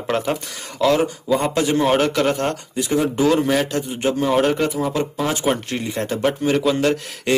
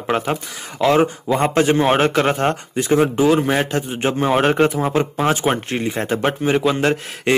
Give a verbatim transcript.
पड़ा था। और वहां पर जब मैं ऑर्डर कर रहा था जिसके अंदर डोर मैट है, तो जब मैं ऑर्डर कर रहा था वहां पर पांच क्वांटिटी लिखा था, बट मेरे को अंदर